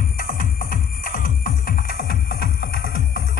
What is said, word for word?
(no speech)